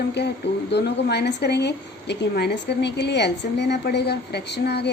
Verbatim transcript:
क्या है, टू दोनों को माइनस करेंगे, लेकिन माइनस करने के लिए एलसीएम लेना पड़ेगा, फ्रैक्शन आ गया।